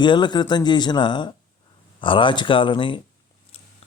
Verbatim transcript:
ఏళ్ల క్రితం చేసిన అరాచకాలని